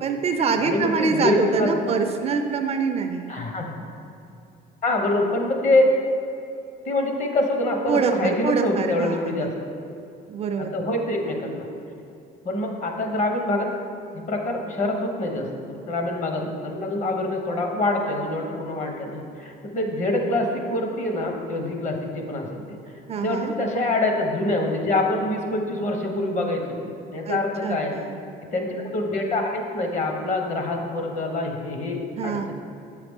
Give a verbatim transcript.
पण ते जागेप्रमाणे जात होतं ना, पर्सनल प्रमाणे नाही. हां, बरोबर. पण मग ते ते म्हणजे ते कसं होतं ना, आपल्याला थोडंफार, माहिती नव्हतं थोडंफार. त्यावेळेला हां. एवढी जास्त. बरोबर. आता व्हायचं एकमेकांना. पण मग आता ग्रामीण भागात हे प्रकार शहरात होत नाही जास्त. ग्रामीण भागात आणि अजून अवेअरनेस थोडा वाढतोय, जुन्यावर पूर्ण वाढला नाही. तर ते झेड क्लासिकवरती आहे ना किंवा झी क्लासिक जे पण असेल ते, हां, त्यावरती हां. तशा ॲड आहेत जुन्या म्हणजे जे आपण वीस पंचवीस वर्षापूर्वी बघायचो. याचा अर्थ अच्छा, काय? अच्छा. की त्यांच्याकडे तो डेटा आहेच ना, की आपला ग्राहक वर्गाला हे, हे हां. अडचण